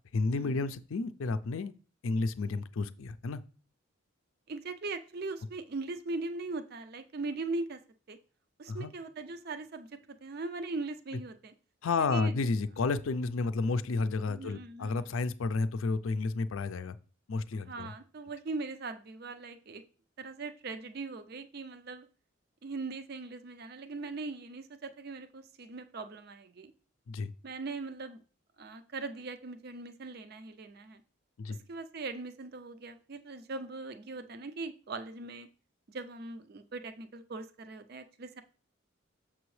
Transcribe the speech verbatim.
Hindi medium से थी, फिर आपने इंग्लिश मीडियम चूज़ किया, है ना? एग्ज़ैक्टली एक्चुअली उसमें इंग्लिश मीडियम नहीं होता है, लाइक मीडियम नहीं कह सकते। हाँ, उसमें हाँ। क्या होता है, जो सारे सब्जेक्ट होते हैं हमारे इंग्लिश में ही होते हैं। हाँ, क्योंकि जी, जी, जी। कॉलेज तो इंग्लिश में मतलब मोस्टली हर जगह हुँ, जो हुँ, अगर आप हुँ। साइंस पढ़ रहे हैं तो फिर वो तो इंग्लिश में ही पढ़ाया जाएगा, मोस्टली हर जगह। हाँ, तो वही मेरे साथ भी हुआ, लाइक एक तरह से ट्रेजेडी हो गई कि मतलब हिंदी से इंग्लिश में जाना, लेकिन मैंने ये नहीं सोचा था कि मेरे को उस चीज़ में प्रॉब्लम आएगी। जी, मैंने मतलब अ, कर दिया कि मुझे एडमिशन लेना ही लेना है। जी, उसकी वजह से एडमिशन तो हो गया। फिर जब ये होता है ना कि कॉलेज में जब हम कोई टेक्निकल कोर्स कर रहे होते हैं, एक्चुअली